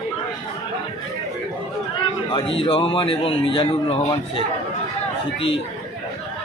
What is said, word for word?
আজিজ রহমান এবং মিজানুর রহমান শেখ স্মৃতি